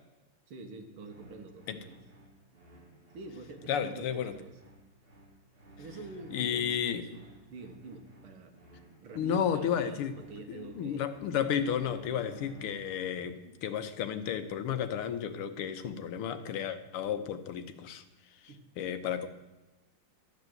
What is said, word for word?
Sí, sí, no, comprendo. comprendo. Sí, pues, claro, entonces, bueno. Es un... Y... Dime, dime, para... No, te iba a decir, rapidito, no, te iba a decir que, que básicamente el problema catalán yo creo que es un problema creado por políticos. Eh, para